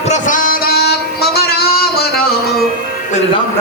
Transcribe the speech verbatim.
प्रसादात मम राम नाम राम